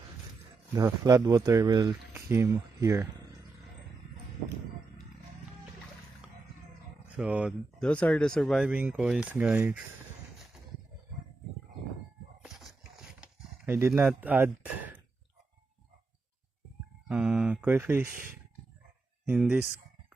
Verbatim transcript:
the flood water will come here. So those are the surviving kois, guys. I did not add uh, koi fish in this